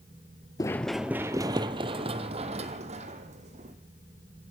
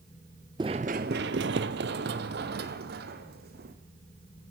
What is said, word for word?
(no speech)